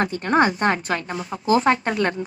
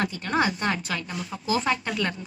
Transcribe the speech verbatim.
மாற்றிட்டோன்னா அதுதான் அட்ஜாயிண்ட். நம்ம கோஃபேக்டரில் இருந்து